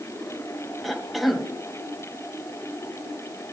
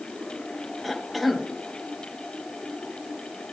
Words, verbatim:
(no speech)